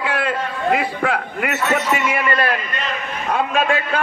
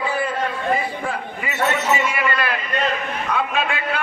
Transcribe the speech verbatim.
নিষ্পত্তি নিয়ে নিলেন। আমরা দেখলাম